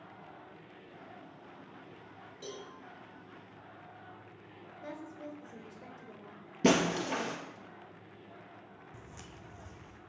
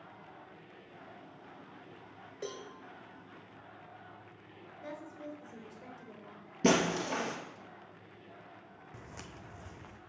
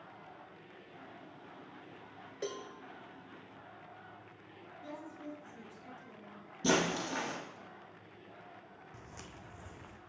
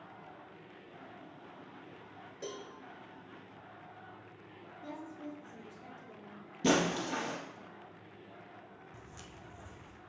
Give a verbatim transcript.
Das ist wirklich so. Ich danke dir, Mann.